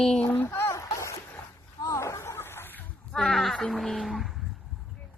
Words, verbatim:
Swimming. Swimming, swimming.